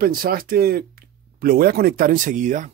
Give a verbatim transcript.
pensaste, lo voy a conectar enseguida,